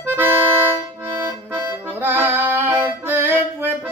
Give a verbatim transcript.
llorar.